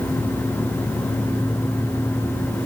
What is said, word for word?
(no speech)